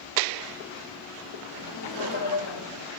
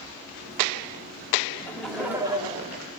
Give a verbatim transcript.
(no speech)